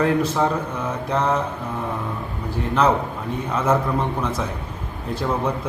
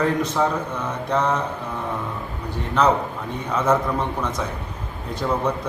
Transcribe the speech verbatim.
नुसार त्या म्हणजे नाव आणि आधार क्रमांक कोणाचा आहे याच्याबाबत